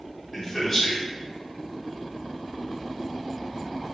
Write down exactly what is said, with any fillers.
infinity